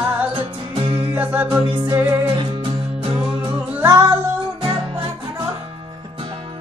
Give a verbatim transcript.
Letih asa kau bisa